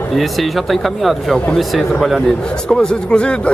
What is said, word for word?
E esse aí já está encaminhado já, eu comecei a trabalhar nele. Você começou, inclusive,